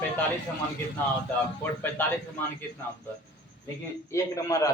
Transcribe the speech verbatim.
पैंतालीस का मान कितना होता है, कोड पैंतालीस का मान कितना होता है, लेकिन एक नंबर